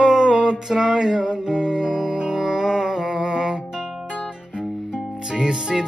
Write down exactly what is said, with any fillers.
Traiana, sim, sim.